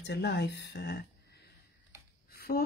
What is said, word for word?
the life uh, for